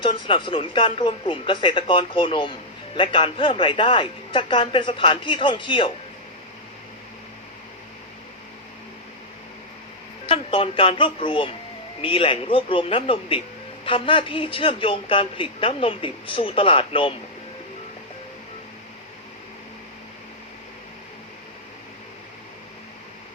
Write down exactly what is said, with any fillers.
จนสนับสนุนการรวมกลุ่มเกษตรกรโคนมและการเพิ่มรายได้จากการเป็นสถานที่ท่องเที่ยวขั้นตอนการรวบรวมมีแหล่งรวบรวมน้ำนมดิบทำหน้าที่เชื่อมโยงการผลิตน้ำนมดิบสู่ตลาดนม